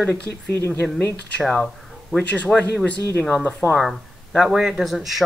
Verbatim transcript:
to keep feeding him mink chow, which is what he was eating on the farm. That way it doesn't shock